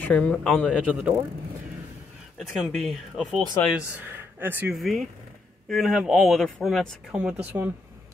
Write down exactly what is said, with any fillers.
trim on the edge of the door. It's going to be a full-size S U V. You're going to have all weather formats that come with this one.